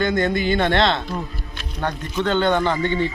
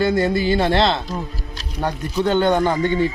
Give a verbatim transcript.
ఏంది ఈయననే నాకు దిక్కు తెలియదన్న, అందుకే నీకు